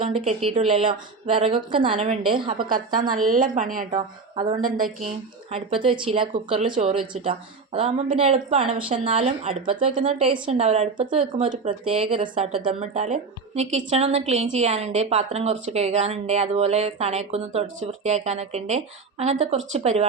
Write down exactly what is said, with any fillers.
കൊണ്ട് കെട്ടിയിട്ടുള്ളല്ലോ, വിറകൊക്കെ നനവുണ്ട്. അപ്പോൾ കത്താൻ നല്ല പണിയാണ് കേട്ടോ. അതുകൊണ്ട് എന്താക്കി അടുപ്പത്ത് വെച്ചില്ല, കുക്കറിൽ ചോറ് വെച്ചിട്ടോ. അതാകുമ്പോൾ പിന്നെ എളുപ്പമാണ്. പക്ഷെ എന്നാലും അടുപ്പത്ത് വെക്കുന്ന ടേസ്റ്റ് ഉണ്ടാവില്ല. അടുപ്പത്ത് വെക്കുമ്പോൾ ഒരു പ്രത്യേക രസമാട്ടോ ദമ്മിട്ടാൽ. ഇനി കിച്ചണൊന്ന് ക്ലീൻ ചെയ്യാനുണ്ട്, പാത്രം കുറച്ച് കഴുകാനുണ്ട്, അതുപോലെ തണയൊക്കെ ഒന്ന് തുടച്ച് വൃത്തിയാക്കാനൊക്കെ ഉണ്ട്. അങ്ങനത്തെ കുറച്ച് പരിപാടി